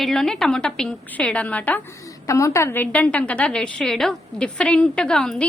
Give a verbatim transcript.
Shade లోనే tomato pink shade అన్నమాట. Tomato red అంటాం కదా, రెడ్ షేడ్ డిఫరెంట్ గా ఉంది.